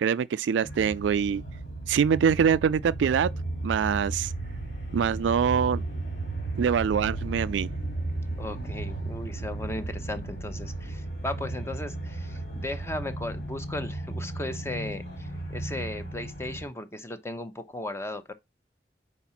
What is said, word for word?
créeme que sí las tengo y sí me tienes que tener tantita piedad, más, más no devaluarme a mí. Ok, uy, se va a poner interesante entonces. Va, pues entonces déjame, co- busco el, busco ese, ese PlayStation porque ese lo tengo un poco guardado, pero